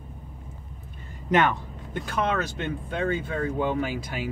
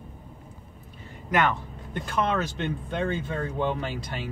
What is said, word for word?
Now, the car has been very, very well maintained